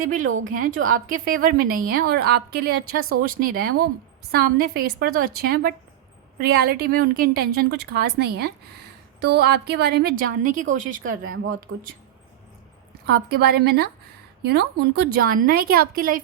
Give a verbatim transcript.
भी लोग हैं जो आपके फेवर में नहीं हैं और आपके लिए अच्छा सोच नहीं रहे हैं, वो सामने फेस पर तो अच्छे हैं बट रियलिटी में उनकी इंटेंशन कुछ खास नहीं है, तो आपके बारे में जानने की कोशिश कर रहे हैं बहुत कुछ आपके बारे में ना, यू नो उनको जानना है कि आपकी लाइफ